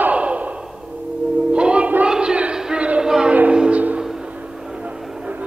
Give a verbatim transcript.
Who approaches through the forest?